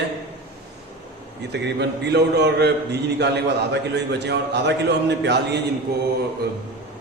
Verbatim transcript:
ये तकरीबन पील आउट और बीज निकालने के बाद आधा किलो ही बचे हैं और आधा किलो हमने प्याज लिए जिनको